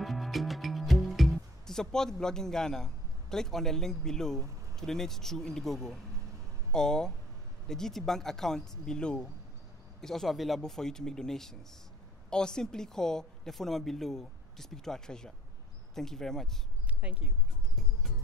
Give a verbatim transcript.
To support Blogging Ghana, click on the link below to donate through Indiegogo, or the G T Bank account below is also available for you to make donations, or simply call the phone number below to speak to our treasurer. Thank you very much. Thank you.